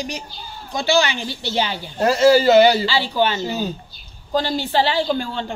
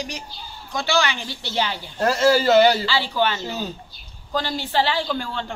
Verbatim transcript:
bi koto wange bi de jaaja eh eh yo eh ari ko ande kono mi sala ko me wonta